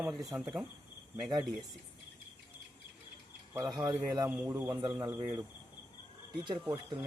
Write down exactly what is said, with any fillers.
మొదటి సంతకం mega DSC పదహారు వేల మూడు వందల నలభై ఏడు టీచర్ పోస్టుల్ని